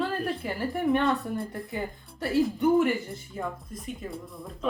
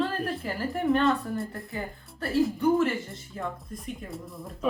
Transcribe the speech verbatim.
Ну не таке, не те м'ясо, не таке. Та і дурять же ж як. Ти скільки воно вертає.